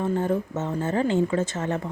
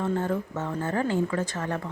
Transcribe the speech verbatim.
ఉన్నారు బాగున్నారా? నేను కూడా చాలా బాగున్నాను.